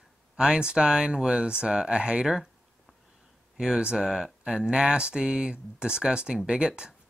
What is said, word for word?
Einstein was uh, a hater. He was a, a nasty, disgusting bigot.